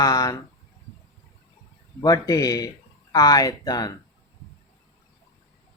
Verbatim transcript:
बटे आयतन।